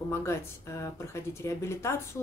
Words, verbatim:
помогать проходить реабилитацию,